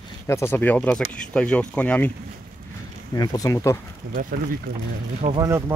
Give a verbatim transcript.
Jaca sobie obraz jakiś tutaj wziął z koniami. Nie wiem po co mu to. Jaca lubi konie, wychowany od